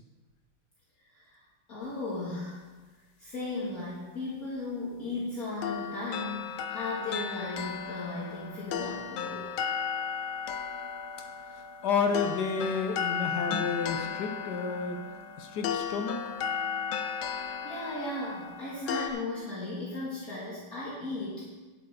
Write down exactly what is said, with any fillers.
Oh, same. Like people who eats on time have their life, uh, I think, figured out well. Or they have a strict, uh, strict stomach. Yeah, yeah. I snack emotionally if I'm stressed. I eat.